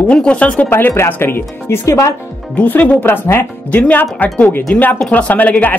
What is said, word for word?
उन क्वेश्चंस को पहले प्रयास करिए। इसके बाद दूसरे वो प्रश्न हैं जिनमें आप अटकोगे, जिनमें आपको थोड़ा समय लगेगा।